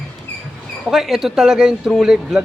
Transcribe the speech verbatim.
Okay, ito talaga yung true life vlog